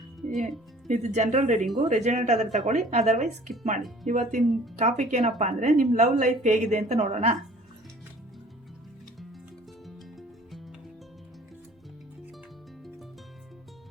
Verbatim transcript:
ಇದು general reading, resonate ಆದರೆ ತಗೊಳ್ಳಿ, ಅದರ್ವೈಸ್ ಸ್ಕಿಪ್ ಮಾಡಿ. ಇವತ್ತಿನ ಟಾಪಿಕ್ ಏನಪ್ಪ ಅಂದರೆ ನಿಮ್ಮ ಲವ್ ಲೈಫ್ ಹೇಗಿದೆ ಅಂತ ನೋಡೋಣ.